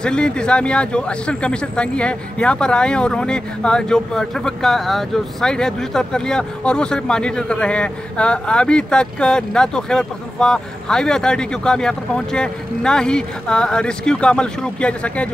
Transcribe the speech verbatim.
दिल्ली इंतजामिया जो assistant commissioner तंगी है यहाँ पर आए हैं और उन्होंने जो ट्रैफिक का जो साइड है दूसरी तरफ कर लिया और वो सिर्फ मॉनिटर कर रहे हैं। अभी तक ना तो खैबर पख्तूनख्वा हाईवे अथॉरिटी के हुकाम यहाँ पर पहुँचे हैं, ना ही रेस्क्यू का अमल शुरू किया जा सके।